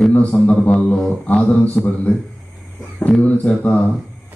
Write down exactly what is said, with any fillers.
ఎన్నో సందర్భాల్లో ఆదరించబడింది. దేవుని చేత